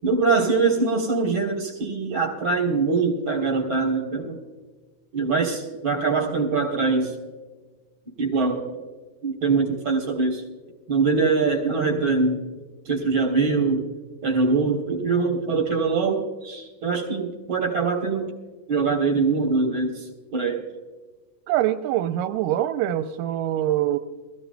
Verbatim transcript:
No Brasil, esses não são gêneros que atraem muito a garotada, então ele vai, vai acabar ficando para trás. Igual, não tem muito o que fazer sobre isso. O nome dele é No Return. Não sei se tu já viu, já jogou. Tu jogou, falou que jogou LOL. Eu acho que pode acabar tendo jogado ele uma ou duas vezes por aí. Cara, então, eu jogo LOL, né? Eu sou